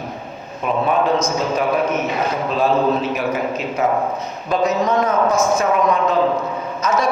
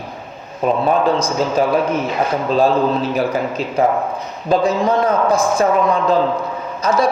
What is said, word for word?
Ramadan sebentar lagi akan berlalu meninggalkan kita. Bagaimana pasca Ramadan? Ada